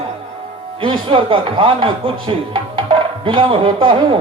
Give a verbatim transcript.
ईश्वर का ध्यान में कुछ विलम्ब होता है।